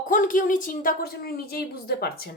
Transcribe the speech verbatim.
কখন কি উনি চিন্তা করছেন উনি নিজেই বুঝতে পারছেন।